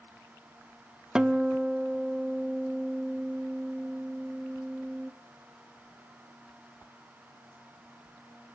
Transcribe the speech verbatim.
(no speech)